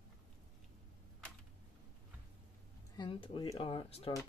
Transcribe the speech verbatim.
And we are starting.